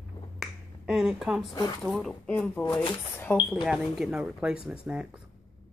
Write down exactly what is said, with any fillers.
And it comes with the little invoice. Hopefully I didn't get no replacement snacks.